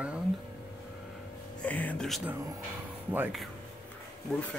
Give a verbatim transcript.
around, and there's no like roof